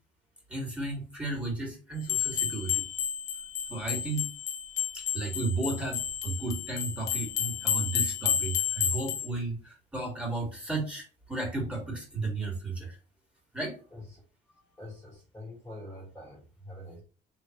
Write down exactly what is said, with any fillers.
ensuring fair wages and social security. So I think like we both have a good time talking about this topic and hope we'll talk about such productive topics in the near future. Right? Yes, yes, yes. Thank you for your time. Have a nice